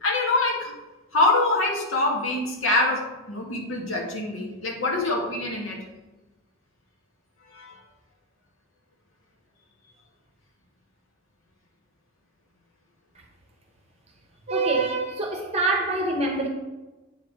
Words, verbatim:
And you know, like, how do I stop being scared of you know people judging me? Like, what is your opinion in it? Okay, so start by remembering